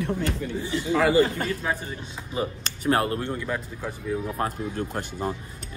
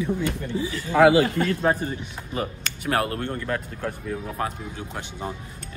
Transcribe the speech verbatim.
All right, look, can you get back to the look? Check me out. Look, we're gonna get back to the question video. We're gonna find some people to do questions on.